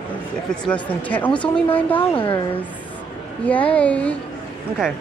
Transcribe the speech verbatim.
If it's less than ten, oh, it's only nine dollars. Yay. Okay.